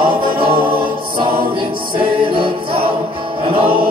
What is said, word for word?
Of an old song in Salem town, an old